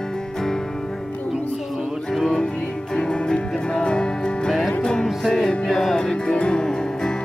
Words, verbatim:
तुम सोचो भी क्यों इतना मैं तुमसे प्यार करूं।